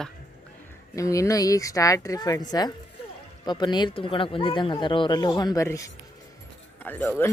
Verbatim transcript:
ನಿಮ್ಗೆ ಇನ್ನೂ ಈಗ ಸ್ಟಾರ್ಟ್ ರೀ ಫ್ರೆಂಡ್ಸ. ಪಾಪ ನೀರು ತುಂಬ್ಕೊಳಕ್ಕೆ ಬಂದಿದ್ದಂಗೆ ಅದಾರ ಅವರಲ್ಲಿ. ಹೋಗೋಣ ಬರ್ರಿ, ಅಲ್ಲಿ ಹೋಗೋಣ.